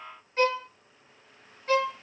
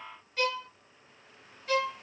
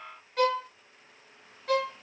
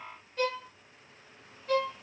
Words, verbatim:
(no speech)